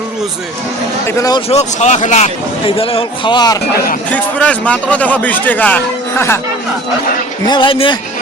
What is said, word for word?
এইফালে হ'ল চব চাৱা খেলা, এইফালে হ'ল খাৱাৰ ফিক্স প্ৰাইচ মাত্ৰ দেখো বিশ টাকা নে ভাই নে